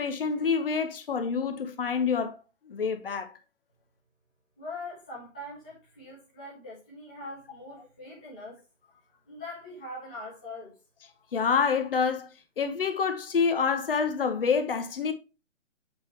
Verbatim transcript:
Patiently waits for you to find your way back. Well, sometimes it feels like destiny has more faith in us than we have in ourselves. Yeah, it does. If we could see ourselves the way destiny